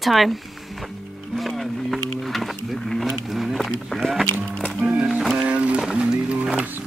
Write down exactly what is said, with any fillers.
Time.